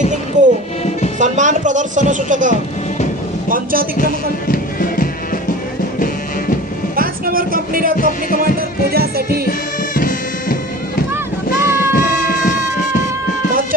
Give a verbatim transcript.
को सम्मान प्रदर्शन सूचक मंच अतिक्रम कर पांच नंबर कंपनी रो कंपनी कमांडर पूजा सेठी